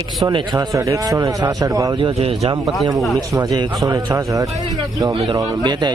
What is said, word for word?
એકસો ને છાસઠ એકસો ને છાસઠ ભાવ જો છે જામપત્ની અમુક મિક્સમાં છે એકસો ને છાસઠ. તો મિત્રો બે